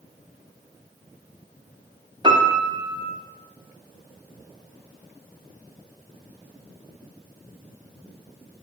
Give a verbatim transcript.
(no speech)